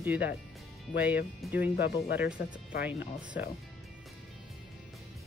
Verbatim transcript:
do that way of doing bubble letters, that's fine also.